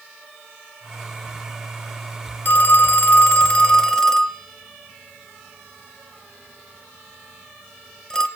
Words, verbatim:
(no speech)